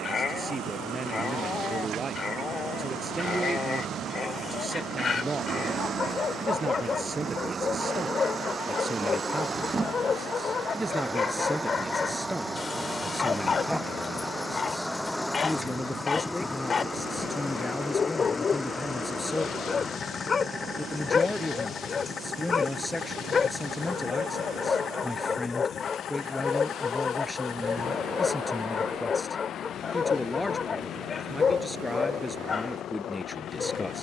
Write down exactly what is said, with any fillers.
to see what men and women are really like, to extenuate or to set down law. It does not need sympathy as a stunt, like so many popular novelists. It does not need sympathy as a stunt, like so many popular novelists. He was one of the first great novelists to endow his world with independence of soul. With the majority of novelists, women are sexual and sentimental accidents. My friend, great writer of all Russian and men, listen to my request. Who to a large part of life might be described as one of good-natured disgust.